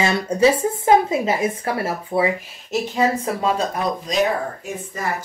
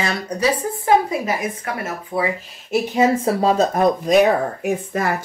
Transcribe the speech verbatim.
Um, this is something that is coming up for a Cancer mother out there, is that